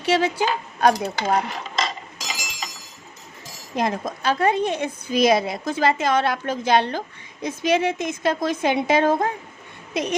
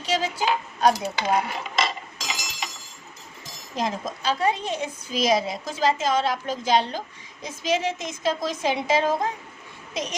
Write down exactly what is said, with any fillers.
ठीक है बच्चा। अब देखो आप यहाँ देखो, अगर ये स्फीयर है, कुछ बातें और आप लोग जान लो। स्फीयर है तो इसका कोई सेंटर होगा, तो